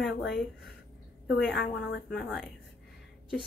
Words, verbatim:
my life the way I want to live my life. Just